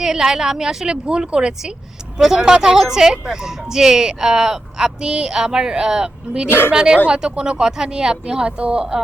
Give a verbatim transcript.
লায়লা আমি আসলে ভুল করেছি। প্রথম কথা হচ্ছে যে আপনি আমার বিডি ইমরানের হয়তো কোনো কথা নিয়ে আপনি হয়তো